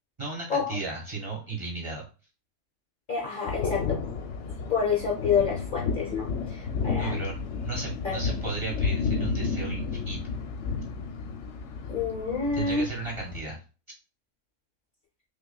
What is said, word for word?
No una Ojo, cantidad, sino ilimitado. eh, ajá, exacto. Por eso pido las fuentes, ¿no? Para, Pero no se, no para- se podría pedir un deseo infinito. Tendría que Mm, ser una cantidad.